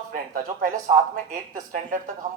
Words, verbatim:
friend था जो पहले साथ में एट्थ स्टैंडर्ड तक हम